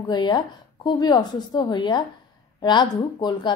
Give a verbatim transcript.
গাইয়া খুবই অসুস্থ হইয়া রাধু কলকাতা